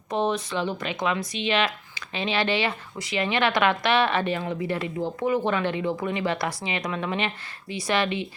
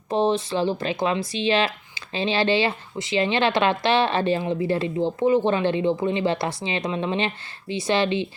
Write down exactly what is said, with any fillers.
menopause, lalu preeklamsia. Nah ini ada ya, usianya rata-rata ada yang lebih dari dua puluh, kurang dari dua puluh, ini batasnya ya teman-teman ya. Bisa di